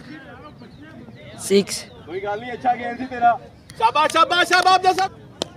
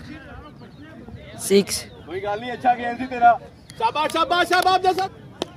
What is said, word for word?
Six. कोई गल नहीं, अच्छा गेम सी तेरा। शाबाश शाबाश शाबाश जैसा